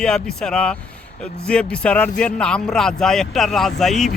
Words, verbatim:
বিচারা যে বিচারার যে নাম রাজা, একটা রাজাই